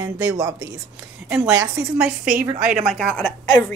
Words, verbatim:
and they love these. And lastly, this is my favorite item I got out of every